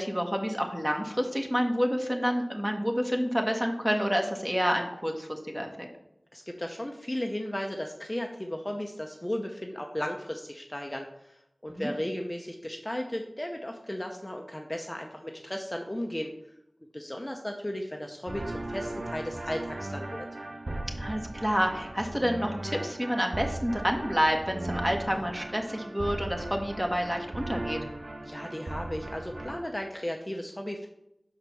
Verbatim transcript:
Hobbys auch langfristig mein Wohlbefindern mein Wohlbefinden verbessern können oder ist das eher ein kurzfristiger Effekt? Es gibt da schon viele Hinweise, dass kreative Hobbys das Wohlbefinden auch langfristig steigern. Und wer Mhm. regelmäßig gestaltet, der wird oft gelassener und kann besser einfach mit Stress dann umgehen. Und besonders natürlich, wenn das Hobby zum festen Teil des Alltags dann wird. Alles klar. Hast du denn noch Tipps, wie man am besten dranbleibt, wenn es im Alltag mal stressig wird und das Hobby dabei leicht untergeht? Ja, die habe ich. Also plane dein kreatives Hobby